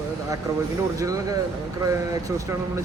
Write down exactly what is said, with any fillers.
അക്രോബൈക്കിൻ്റെ original എക്സോസ്റ്റാണ് നമ്മൾ